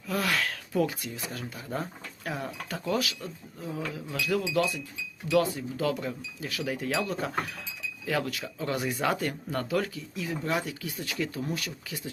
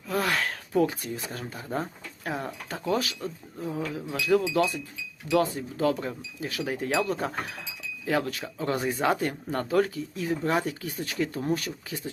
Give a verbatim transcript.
порцію, скажімо так. Да? Також важливо досить, досить добре, якщо даєте яблука, яблучка розрізати на дольки і вибирати кісточки, тому що кісточки